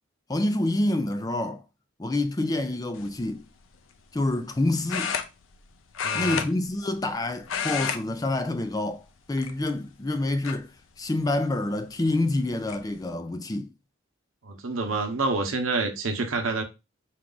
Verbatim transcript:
黄金树阴影的时候，我给你推荐一个武器，就是虫丝。那个虫丝打 B O S S 的伤害特别高，被认认为是新版本儿的 T 零级别的这个武器。哦，真的吗？那我现在先去看看它